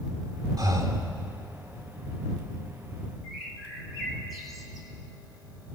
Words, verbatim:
(no speech)